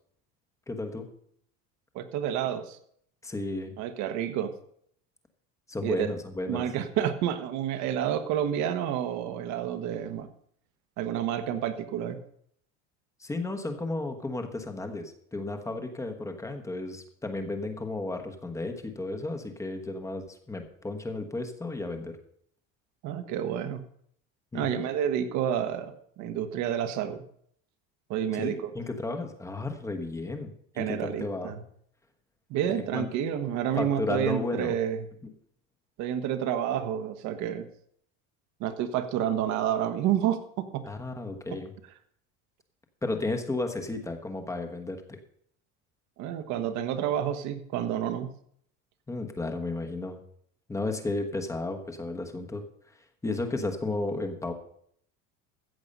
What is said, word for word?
¿Qué tal tú? Puestos de helados. Sí, Ay, qué rico. son ¿Y buenos, de son buenos. marca, ma- un helados colombianos o helados de ma- alguna marca en particular? Sí, no, son como, como artesanales de una fábrica de por acá, entonces también venden como arroz con leche y todo eso, así que yo nomás me poncho en el puesto y a vender. Ah, qué bueno. No, yo me Ujú. dedico a la industria de la salud. Soy ¿Sí? ¿En qué médico trabajas? Ah, re bien. ¿Y qué tal te va? generalista. Bien, Eh, cuan- tranquilo. Ahora mismo estoy facturando bueno. entre, estoy entre trabajos, o sea que no estoy facturando nada ahora mismo. Ah, ok. Pero tienes tu basecita como para defenderte. Bueno, cuando tengo trabajo sí, cuando no, no. Mm, claro, me imagino. No, es que pesado, pesado el asunto. Y eso que estás como en pau.